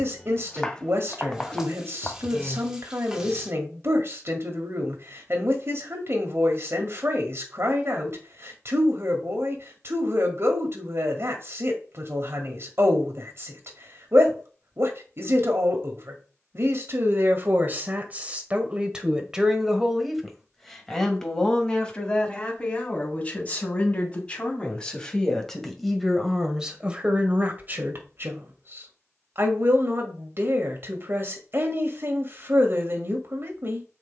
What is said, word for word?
This instant Western, who had stood some time listening, burst into the room, and with his hunting voice and phrase cried out, "To her, boy, to her, go to her, that's it, little honeys, oh, that's it. Well, what, is it all over?" These two therefore sat stoutly to it during the whole evening, and long after that happy hour which had surrendered the charming Sophia to the eager arms of her enraptured Jones. "I will not dare to press anything further than you permit me.